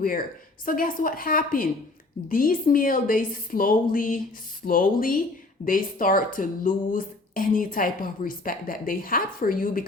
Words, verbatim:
wear. So guess what happened? These males, they slowly, slowly, they start to lose any type of respect that they had for you because